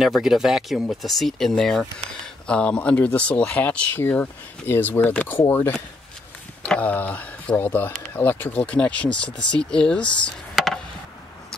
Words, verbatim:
Never get a vacuum with the seat in there. Um, under this little hatch here is where the cord uh, for all the electrical connections to the seat is.